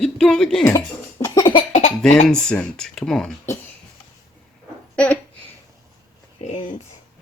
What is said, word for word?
You're doing it again. Vincent. Come on. Vince.